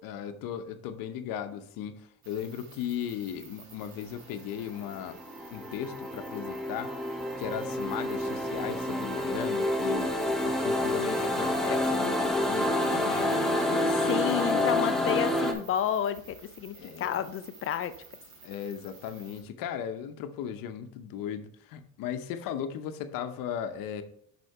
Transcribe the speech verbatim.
Ah, eu tô, eu tô bem ligado, assim. Eu lembro que uma, uma vez eu peguei uma, um texto para apresentar, que era as malhas sociais, se eu não me engano, e falava sobre processo de aprendizagem. Sim, então uma teia simbólica de significados e práticas. É, exatamente. Cara, a antropologia é muito doido. Mas você falou que você estava